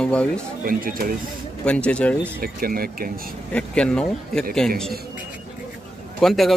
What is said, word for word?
बावीस पंचेचाळीस पंचेचाळीस एक्क्याण्णव एक्क्याऐंशी एक्क्याण्णव एक्क्याऐंशी कोणत्या गाव